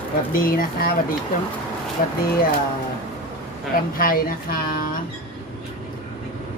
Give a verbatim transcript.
สวัสดีนะคะสวัสดีต้นสวัสดีรำไพนะคะ